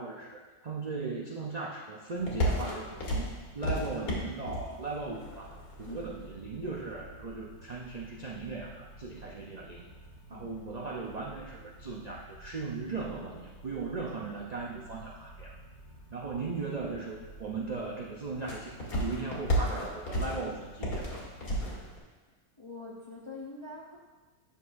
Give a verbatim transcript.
是他们对自动驾驶的分级的话，就 level 零到 level 五吧，五个等级。零就是说就全全是像您这样的自己开学习的零，然后五的话就完全是自动驾驶，就适用于任何环境，不用任何人来干预方向盘这样。然后您觉得就是我们的这个自动驾驶系统有一天会发展到这个 level 五级别的？我觉得应该会。